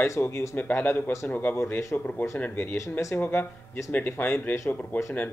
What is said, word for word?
choice होगी उसमें पहला जो क्वेश्चन होगा वो रेशो प्रोपोर्शन एंड वेरिएशन में से होगा, जिसमें डिफाइन रेशो प्रोपोर्शन एंड